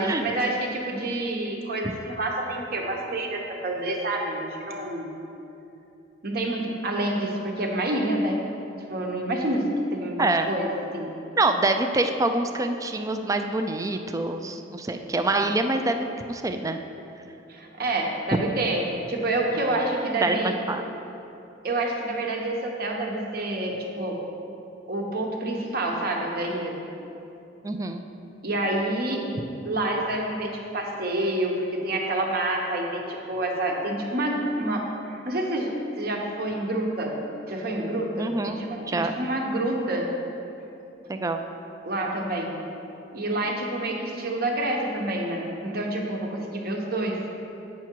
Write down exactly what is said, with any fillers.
Mas eu acho que tipo de coisas que massa tem o quê? Umas trilhas pra fazer, sabe? Acho que não, não tem muito além disso, porque é uma ilha, né? Tipo, eu não imagino assim, que teria muitas é. coisas, assim. Não, deve ter, tipo, alguns cantinhos mais bonitos, não sei, porque é uma ilha, mas deve, não sei, né? É, deve ter. Tipo, eu que eu acho que deve... deve eu acho que, na verdade, esse hotel deve ser, tipo, o ponto principal, sabe, da ilha. Uhum. E aí, lá eles devem ter, tipo, passeio, porque tem aquela mata, e tem, tipo, essa... Tem, tipo, uma... uma... Não sei se você já foi em gruta. Já foi em gruta? Uhum. Tem, tipo, já. Tem, tipo, uma gruta. Legal. Lá também. E lá é, tipo, meio que estilo da Grécia também, né? Então, tipo, eu vou conseguir ver os dois.